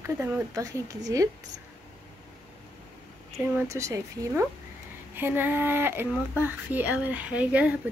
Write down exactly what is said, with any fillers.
كده مطبخي جديد زي ما انتوا شايفينه. هنا المطبخ فيه اول حاجة